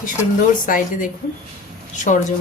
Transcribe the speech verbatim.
কি সুন্দর সাইডে দেখুন সরজমিন।